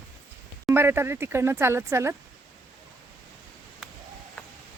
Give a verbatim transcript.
number येतात तिकडनं चालत चालत